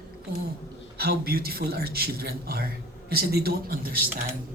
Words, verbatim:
oh, how beautiful our children are. Kasi they don't understand.